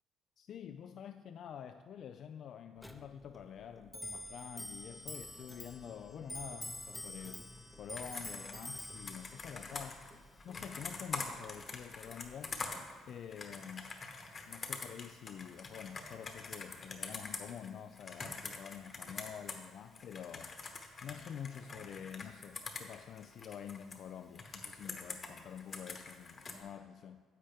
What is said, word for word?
Sí, vos sabés que nada, estuve leyendo, encontré un ratito para leer un poco más tranqui y eso, y estuve viendo, bueno, nada, o sea, sobre el Colombia y demás, y me puse a agarrar, no sé, que no sé mucho sobre el sur de Colombia, eh, no sé por ahí si, o sea, bueno, solo sé que, que lo tenemos en común, ¿no? O sea, haber sido colonia española y demás, pero no sé mucho sobre, no sé, qué pasó en el siglo veinte en Colombia, no sé si me podés contar un poco de eso, me, me llama la atención.